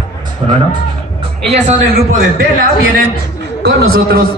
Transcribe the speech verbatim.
Bueno, bueno. Ellas son el grupo de Tela, vienen con nosotros.